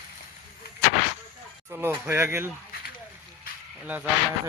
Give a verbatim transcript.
চলো হয়ে গেল এলা যা